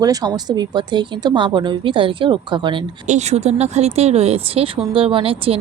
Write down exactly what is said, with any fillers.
বলে সমস্ত বিপদ থেকে কিন্তু মা বনবিবি তাদেরকে রক্ষা করেন। এই সুধন্যখালিতেই রয়েছে সুন্দরবনের চেনা